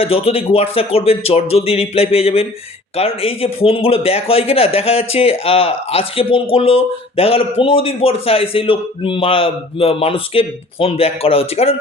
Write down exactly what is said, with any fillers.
যতদিন হোয়াটসঅ্যাপ করবেন চটজলদি রিপ্লাই পেয়ে যাবেন। কারণ এই যে ফোনগুলো ব্যাক হয় কি না, দেখা যাচ্ছে আজকে ফোন করলো, দেখা গেলো পনেরো দিন পর সেই লোক মানুষকে ফোন ব্যাক করা হচ্ছে। কারণ